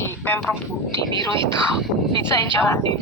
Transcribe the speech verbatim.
di Pemprov di Biru itu bisa insya Allah